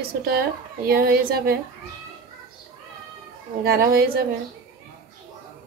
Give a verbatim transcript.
কিছুটা ইয়ে হয়ে যাবে, গাঢ় হয়ে যাবে।